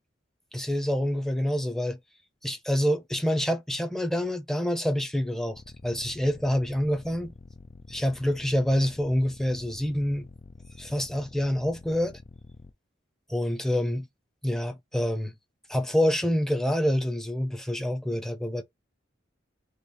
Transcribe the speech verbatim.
Ich sehe es auch ungefähr genauso, weil ich, also ich meine, ich habe ich hab mal damals, damals habe ich viel geraucht. Als ich elf war, habe ich angefangen. Ich habe glücklicherweise vor ungefähr so sieben, fast acht Jahren aufgehört. Und ähm, ja, ähm, habe vorher schon geradelt und so, bevor ich aufgehört habe. Aber